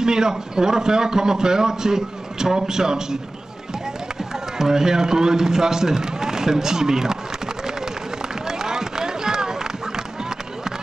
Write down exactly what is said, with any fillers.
meter, otteogfyrre komma fyrre til Torben Sørensen. Og her er gået de første fem til ti meter.